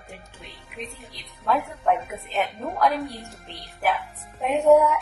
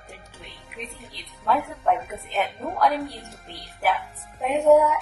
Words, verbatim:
the way, creating it vital by because it had no other means to pay its debts. Venezuela